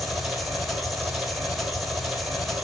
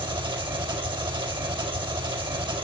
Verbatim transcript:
(no speech)